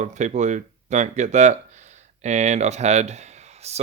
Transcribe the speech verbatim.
People who don't get that, and I've had so